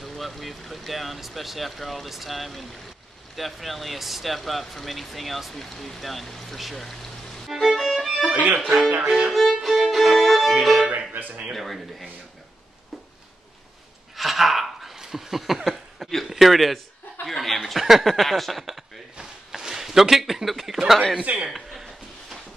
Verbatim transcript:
What we've put down, especially after all this time, and definitely a step up from anything else we've, we've done, for sure. Are you going to crack that right now? Oh, you're going to right, rest of hang up? Yeah, we're going to do hang up now. Ha ha! Here it is. You're an amateur. Action. Ready? Don't kick, don't kick Ryan. Don't kick the singer.